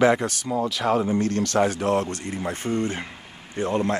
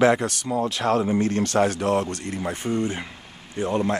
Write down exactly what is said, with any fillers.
Back, a small child and a medium-sized dog was eating my food. Ate all of my